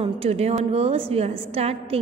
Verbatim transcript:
From today onwards, we are starting